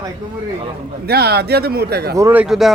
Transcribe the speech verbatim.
গরুর একটু